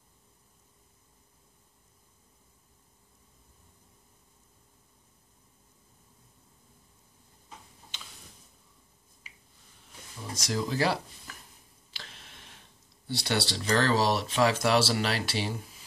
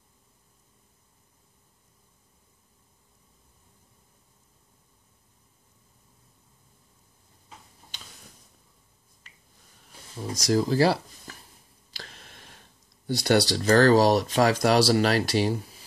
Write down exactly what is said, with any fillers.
Let's see what we got. This tested very well at five thousand nineteen.